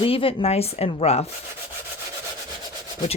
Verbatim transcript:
leave it nice and rough, which